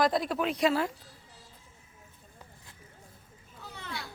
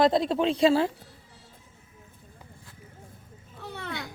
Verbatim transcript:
ছয় তারিখে পরীক্ষা না?